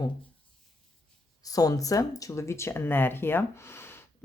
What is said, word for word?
сонце, чоловіча енергія.